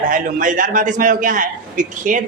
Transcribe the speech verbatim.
hello, मजेदार बात इसमें क्या है कि खेत